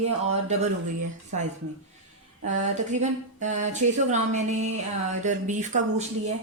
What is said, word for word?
और डबल हो गई है साइज़ में। तकरीबन छः सौ ग्राम मैंने इधर बीफ का गोश्त लिया है।